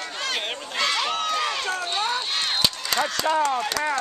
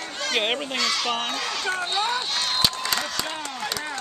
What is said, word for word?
Yeah, everything is fine. Touchdown,